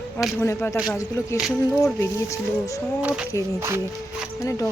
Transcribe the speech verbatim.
আমার ধনেপাতা গাছগুলো কি সুন্দর বেরিয়েছিল, সব খেয়ে নিয়েছে। মানে